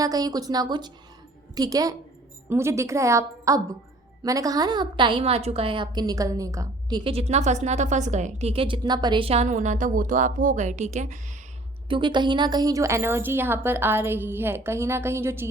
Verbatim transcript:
ना कहीं कुछ ना कुछ, ठीक है, मुझे दिख रहा है आप, अब मैंने कहा ना अब टाइम आ चुका है आपके निकलने का, ठीक है, जितना फंसना था फंस गए, ठीक है, जितना परेशान होना था वो तो आप हो गए, ठीक है, क्योंकि कहीं ना कहीं जो एनर्जी यहाँ पर आ रही है, कहीं ना कहीं जो चीज़